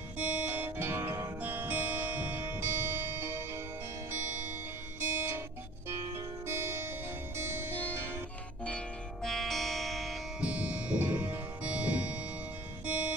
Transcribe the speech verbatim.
(no speech)